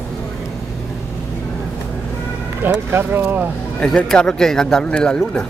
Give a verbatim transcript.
Es el carro... Es el carro que andaron en la luna.